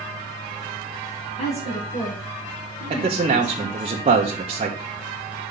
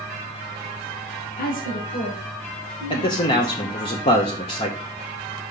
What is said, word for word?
At this announcement there was a buzz of excitement.